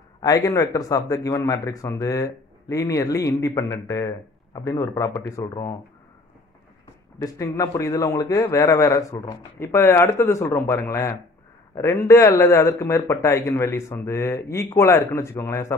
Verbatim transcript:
Eigen vectors of the given matrix வந்து linearly இண்டிபெண்டன்ட்டு அப்படின்னு ஒரு ப்ராப்பர்ட்டி சொல்கிறோம். டிஸ்டிங்க்ட்னா புரியுதுல உங்களுக்கு, வேறு வேறு சொல்கிறோம். இப்போ அடுத்தது சொல்கிறோம் பாருங்களேன், ரெண்டு அல்லது அதற்கு மேற்பட்ட ஐகன் வேல்யூஸ் வந்து ஈக்குவலாக இருக்குன்னு வச்சுக்கோங்களேன்.